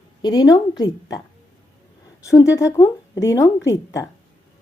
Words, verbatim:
ঋণং কৃত্যা। শুনতে থাকুন ঋণং কৃত্যা।